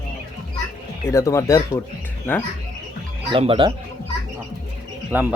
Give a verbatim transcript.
এটা তোমার দেড় ফুট না লম্বাটা?